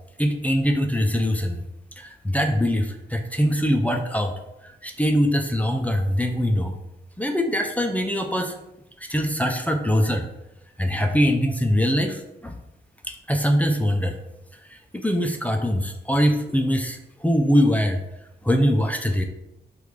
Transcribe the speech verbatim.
It ended with resolution. That belief that things will work out stayed with us longer than we know. Maybe that's why many of us still search for closure and happy endings in real life. I sometimes wonder if we miss cartoons or if we miss who we were when we watched them.